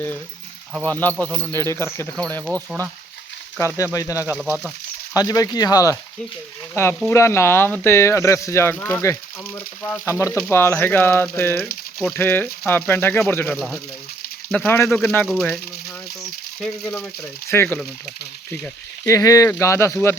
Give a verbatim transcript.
ਹਵਾਨਾ ਆਪਾਂ ਤੁਹਾਨੂੰ ਨੇੜੇ ਕਰਕੇ ਦਿਖਾਉਣੇ ਆ, ਬਹੁਤ ਸੋਹਣਾ। ਕਰਦੇ ਆ ਬਾਈ ਦੇ ਨਾਲ ਗੱਲਬਾਤ। ਹਾਂਜੀ ਬਾਈ, ਕੀ ਹਾਲ ਹੈ? ਠੀਕ ਹੈ ਜੀ। ਹਾਂ, ਪੂਰਾ ਨਾਮ ਤੇ ਐਡਰੈਸ ਜਾ, ਕਿਉਂਕਿ ਅਮਰਤਪਾਲ ਅਮਰਤਪਾਲ ਹੈਗਾ ਤੇ ਕੋਠੇ ਆ ਪਿੰਡ ਹੈਗਾ ਬੁਰਜ ਡੱਲਾ। ਨਥਾਣੇ ਤੋਂ ਕਿੰਨਾ ਕੁ ਹੈ? ਛੇ ਕਿਲੋਮੀਟਰ ਹੈ। ਛੇ ਕਿਲੋਮੀਟਰ, ਠੀਕ ਹੈ। ਇਹ ਗਾਂ ਦਾ ਸੂਆ